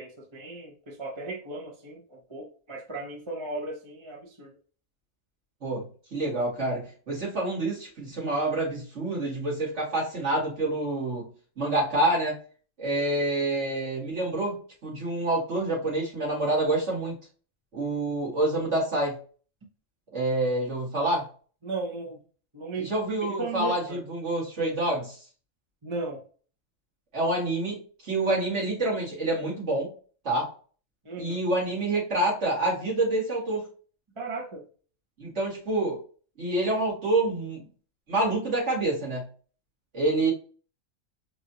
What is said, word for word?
Essas bem, o pessoal até reclama assim um pouco, mas pra mim foi uma obra assim absurda. Pô, que legal, cara. Você falando isso, tipo, de ser uma obra absurda, de você ficar fascinado pelo mangaka, né? É, me lembrou, tipo, de um autor japonês que minha namorada gosta muito, o Osamu Dazai. É, já ouviu falar? Não, não, não me... Já ouviu falar de Bungo Stray Dogs? Não. É um anime que o anime é literalmente, ele é muito bom, tá? Uhum. E o anime retrata a vida desse autor. Caraca. Então, tipo, e ele é um autor maluco da cabeça, né? Ele